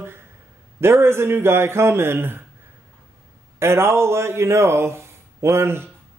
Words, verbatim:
there is a new guy coming, and I'll let you know when